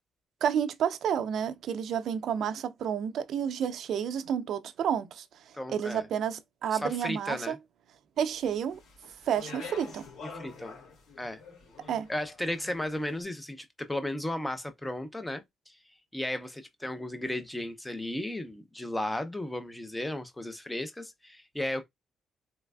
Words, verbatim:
Carrinho de pastel, né, que ele já vem com a massa pronta e os recheios estão todos prontos. Então, Eles é, apenas só abrem a frita, massa, né? recheiam, fecham e fritam. E fritam. É. É, Eu acho que teria que ser mais ou menos isso, assim, tipo, ter pelo menos uma massa pronta, né? E aí você, tipo, tem alguns ingredientes ali de lado, vamos dizer, umas coisas frescas. E aí